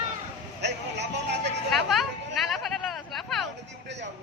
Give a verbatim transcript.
লাফাও না লাফাও না লাফাও